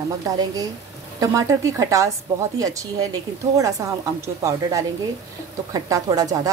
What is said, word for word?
नमक डालेंगे। टमाटर की खटास बहुत ही अच्छी है, लेकिन थोड़ा सा हम अमचूर पाउडर डालेंगे तो खट्टा थोड़ा ज़्यादा